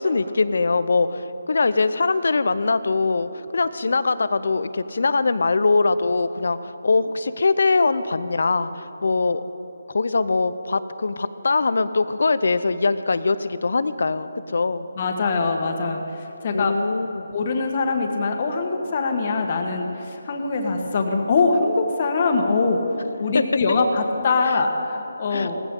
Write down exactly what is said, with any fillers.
수는 있겠네요. 뭐 그냥 이제 사람들을 만나도 그냥 지나가다가도 이렇게 지나가는 말로라도 그냥 "어 혹시 캐대언 봤냐?" 뭐 거기서 뭐 "봤 그럼 봤다." 하면 또 그거에 대해서 이야기가 이어지기도 하니까요. 그쵸? 맞아요, 맞아요. 제가 오. 모르는 사람이지만 "어 한국 사람이야. 나는 한국에서 왔어." 그럼 "어 한국 사람? 어 우리 그 영화 봤다." 어.